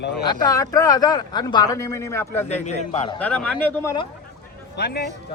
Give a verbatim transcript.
आता अठरा हजार आणि भाडं नेहमी नेहमी आपल्याला द्यायचं. दादा मान्य आहे तुम्हाला? मान्य आहे.